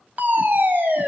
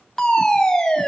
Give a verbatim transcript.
(no speech)